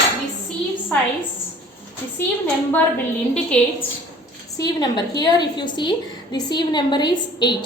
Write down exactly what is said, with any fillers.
the sieve size, the sieve number will indicate sieve number. Here if you see, the sieve number is eight.